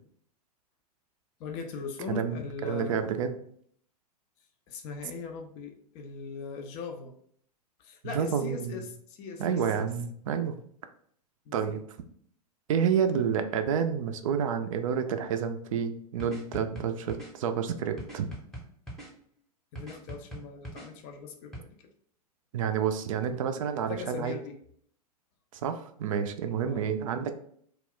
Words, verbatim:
واجهة الرسوم كلام اتكلمنا فيها قبل كده. اسمها ايه يا ربي؟ ال- الجافا. لا، السي جافا. اس اس سي اس أيوة يا اس عم أيوة. طيب، إيه هي الأداة المسؤولة عن إدارة الحزم في نود تاتش جافا سكريبت؟ اديني اختيارات عشان ما اتعاملتش مع جافا سكريبت قبل كده. يعني بص، يعني أنت مثلا محتاج علشان اسامير عايز. دي. صح ماشي، المهم إيه عندك؟